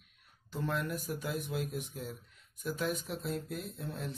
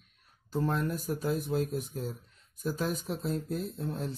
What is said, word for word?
तो माइनस सत्ताईस वाई का स्क्वायर, सत्ताईस का कहीं पे हम एल